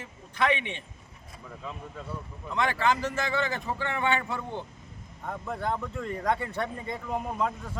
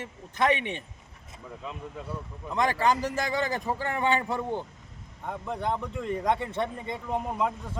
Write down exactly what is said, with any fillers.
થાય નહીં. અમારે કામ ધંધા કરો કે છોકરાને બહાર ફરવું, આ બસ આ બધું રાખીને સાહેબને કે એટલું અમારું માર્ગદર્શન